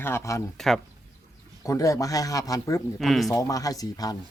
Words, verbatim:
ห้าพันครับคนแรกมาให้ห้าพันปุ๊บคนที่สองมาให้สี่พัน